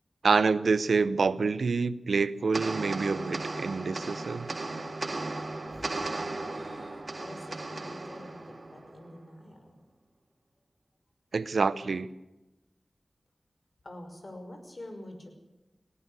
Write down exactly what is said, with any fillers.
And if they say bubbly, playful, maybe a bit indecisive. Exaggerating, but in denial. Exactly. Oh, so what's your mood